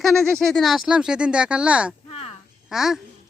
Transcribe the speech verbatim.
এখানে যে সেদিন আসলাম সেদিন দেখালা? হ্যাঁ।